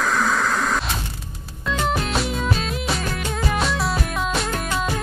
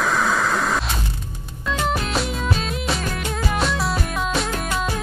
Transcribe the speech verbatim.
(no speech)